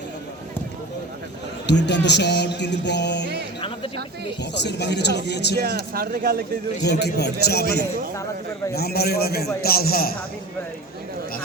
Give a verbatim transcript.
দুর্দান্ত শট, কিন্তু বল বক্সের বাইরে চলে গিয়েছে। গোলকিপার জাবির, নাম্বার এগারো তালহা।